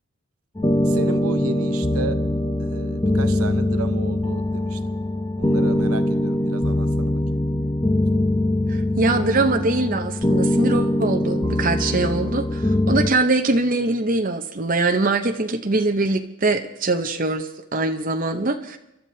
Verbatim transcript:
Senin bu yeni işte e, birkaç tane drama oldu demiştin. Onları merak ediyorum. Biraz anlatsana bakayım. Ya drama değildi aslında. Sinir oldu. Birkaç şey oldu. O da kendi ekibimle ilgili değil aslında. Yani marketing ekibiyle birlikte çalışıyoruz aynı zamanda.